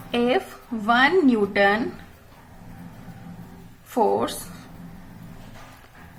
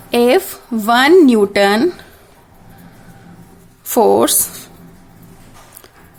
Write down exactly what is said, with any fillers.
if one Newton force